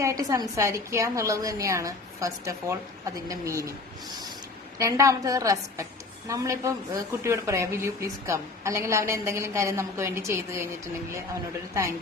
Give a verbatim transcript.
ആയിട്ട് സംസാരിക്കുക എന്നുള്ളത് തന്നെയാണ് ഫസ്റ്റ് ഓഫ് ഓൾ അതിൻ്റെ മീനിങ്. രണ്ടാമത്തത് റെസ്പെക്ട്. നമ്മളിപ്പം കുട്ടിയോട് പറയാം വിൽ യു പ്ലീസ് കം, അല്ലെങ്കിൽ അവൻ എന്തെങ്കിലും കാര്യം നമുക്ക് വേണ്ടി ചെയ്തു കഴിഞ്ഞിട്ടുണ്ടെങ്കിൽ അവനോടൊരു താങ്ക്